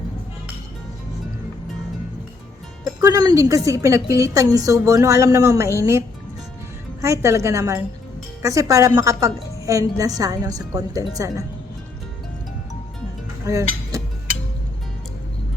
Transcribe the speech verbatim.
Ba't ko naman din kasi pinagpilitang isubo, no? Alam namang mainit. Ay, talaga naman. Kasi para makapag-end na sa, ano, sa content sana. Ayun.